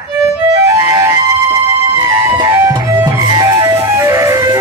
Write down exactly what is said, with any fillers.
(no speech)